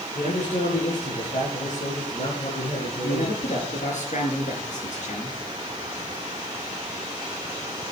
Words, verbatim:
We understand what the instinct is. That instinct is not comprehend. We're going to put up with our scrambling breakfast, Mister Chairman.